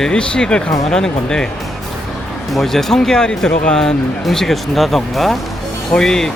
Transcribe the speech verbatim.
일식을 강화하는 건데 뭐 이제 성게알이 들어간 음식을 준다던가 거의